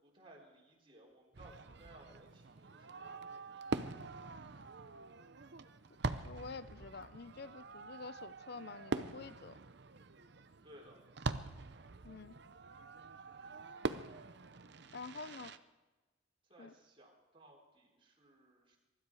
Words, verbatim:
不太理解我们到底应该让我的体育。我也不知道，你这不组织者手册吗？你的规则。对的。嗯。然后呢？在想到底是